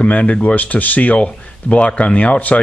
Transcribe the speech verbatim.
recommended was to seal the block on the outside